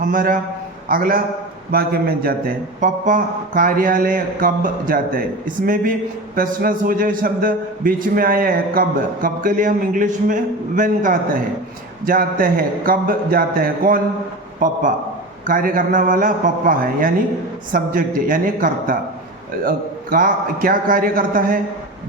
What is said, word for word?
हमारा अगला वाक्य में जाते हैं, पापा कार्यालय कब जाते हैं। इसमें भी प्रश्न सूचक शब्द बीच में आया है, कब। कब के लिए हम इंग्लिश में व्हेन कहते हैं। जाते हैं, कब जाते हैं, कौन, पापा। कार्य करने वाला पापा है, यानी सब्जेक्ट यानी कर्ता। का क्या कार्य करता है,